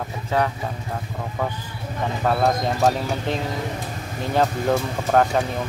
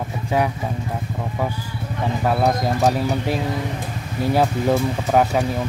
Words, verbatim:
pecah tanpa kropos dan palas. Yang paling penting ininya belum keperasan nih Om.